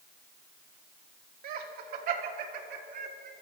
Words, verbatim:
(no speech)